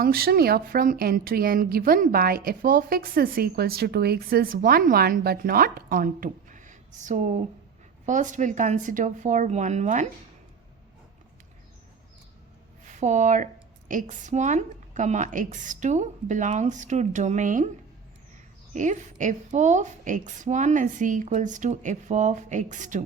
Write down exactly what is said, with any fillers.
function f from n to n given by f of x is equals to two x is one, one but not on two. So first we'll consider for one, one. For x one comma x two belongs to domain if f of x one is equals to f of x two.